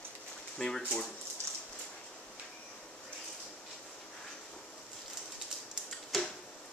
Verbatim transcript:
Main recording.